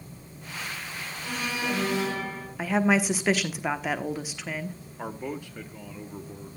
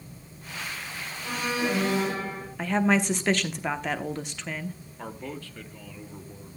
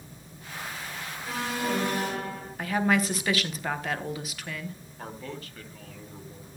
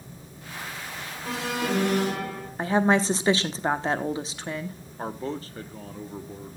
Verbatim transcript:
I have my suspicions about that oldest twin. Our boats had gone overboard